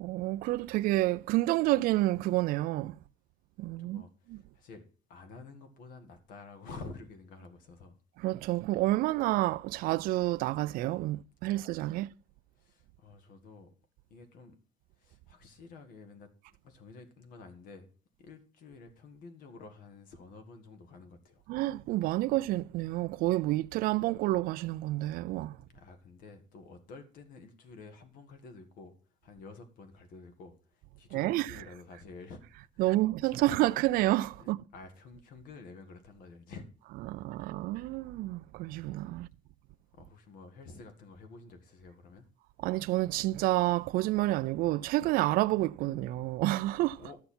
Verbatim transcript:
어, 그래도 되게 긍정적인 그거네요. 그렇죠. 음, 뭐 사실 안 하는 것보단 낫다라고 그렇게 생각하고 있어서 그렇죠. 그럼 얼마나 자주 나가세요? 음, 헬스장에? 어, 저도 이게 좀 확실하게 맨날 정해져 있는 건 아닌데 일주일에 평균적으로 한 서너 번 정도 가는 것 같아요. 어, 많이 가시네요. 거의 뭐 이틀에 한 번꼴로 가시는 건데, 와. 아 근데 또 어떨 때는 일주일에 한 번 갈 때도 있고 한 여섯 번 갈 때도 있고 네? 뒤죽박죽이라도 사실 너무 편차가 크네요. 아 평, 평균을 내면 그렇단 거죠 이제. 아, 그러시구나. 어, 혹시 뭐 헬스 같은 거 해보신 적 있으세요 그러면? 아니, 저는 진짜 거짓말이 아니고 최근에 알아보고 있거든요. 어?